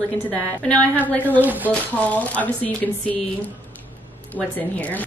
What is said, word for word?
look into that. But now I have like a little book haul. Obviously you can see what's in here.